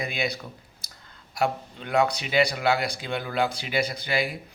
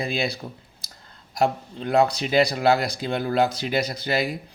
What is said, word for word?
दिया इसको। अब लॉग सी डैश और लॉग एक्स की value log C dash x जाएगी